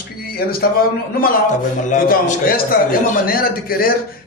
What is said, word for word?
que ele estava no, no Malau. Estava no Malau. Então, esta é uma maneira de querer